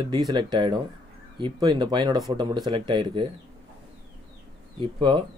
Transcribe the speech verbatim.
Deselect ஆகிடும். இப்போ இந்த பையனோட ஃபோட்டோ மட்டும் செலக்ட் ஆகிருக்கு. இப்போ